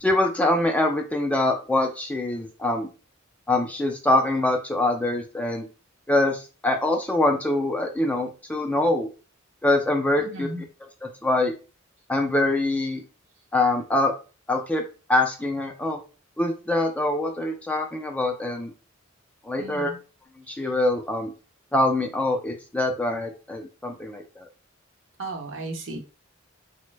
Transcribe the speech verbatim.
She will tell me everything that what she's um um she's talking about to others, and because I also want to uh, you know to know, because I'm very Mm-hmm. curious. That's why I'm very um I'll I'll keep asking her, oh, who's that, or what are you talking about, and Mm-hmm. later she will um tell me, oh, it's that, right, and something like that. Oh, I see.